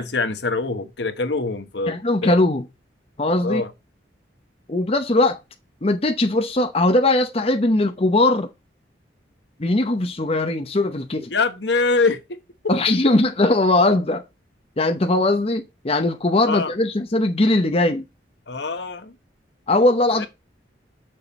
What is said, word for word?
بس يعني سرقوهم كده كلوهم في كانهم كلوه. فاهم قصدي؟ اه. وفي نفس الوقت ما ادتش فرصه. اهو ده بقى يستحيل ان الكبار بينيكوا في الصغيرين، سوري في الكلمه. يا ابني. اقسم بالله ما بهزر. يعني انت فاهم قصدي؟ يعني الكبار ما اه بيعملش حساب الجيل اللي جاي. اه. اه والله العظيم.